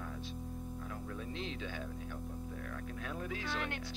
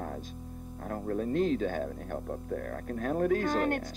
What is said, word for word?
I don't really need to have any help up there. I can handle it easily. Ron, it's